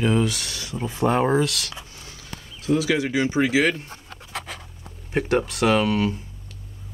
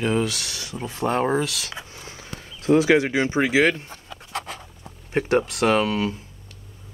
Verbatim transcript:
Those little flowers. So those guys are doing pretty good. Picked up some